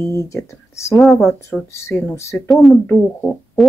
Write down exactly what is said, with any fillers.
видит. Слава Отцу, Сыну, Святому Духу.